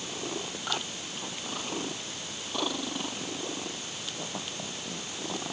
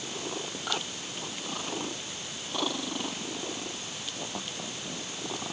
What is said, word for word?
(no speech)